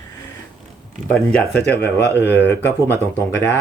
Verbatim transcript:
บัญญัติซะจะแบบว่าเออก็พูดมาตรงๆก็ได้